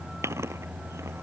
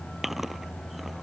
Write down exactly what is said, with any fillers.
(no speech)